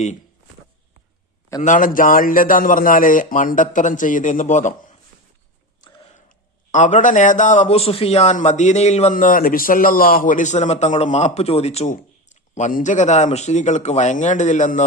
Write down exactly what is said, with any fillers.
എന്താണ് ജാള്യത എന്ന് പറഞ്ഞാല്? മണ്ടത്തരം ചെയ്ത് എന്ന് ബോധം. അവരുടെ നേതാവ് അബൂ സുഫിയാൻ മദീനയിൽ വന്ന് നബി സല്ലല്ലാഹു അലൈഹി വസല്ലം തങ്ങളോട് മാപ്പ് ചോദിച്ചു. വഞ്ചകരായ മുശ്രിക്കുകൾക്ക് വഴങ്ങേണ്ടതില്ലെന്ന്